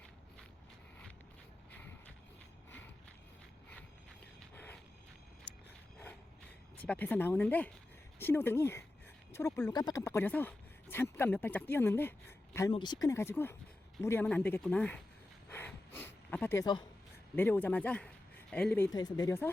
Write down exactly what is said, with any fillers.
집 앞에서 나오는데 신호등이 초록불로 깜빡깜빡거려서 잠깐 몇 발짝 뛰었는데 발목이 시큰해가지고 무리하면 안 되겠구나. 아파트에서 내려오자마자 엘리베이터에서 내려서